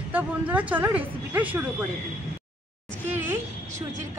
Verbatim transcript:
তো বন্ধুরা চলো রেসিপিটা শুরু করে দিই। আজকের এই সুজির